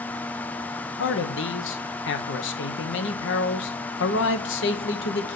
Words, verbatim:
Part of these, after escaping many perils, arrived safely to the